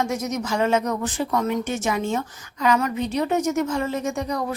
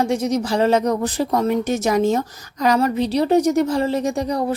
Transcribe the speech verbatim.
আপনাদের যদি ভালো লাগে অবশ্যই কমেন্টে জানিও, আর আমার ভিডিওটা যদি ভালো লেগে থাকে অবশ্যই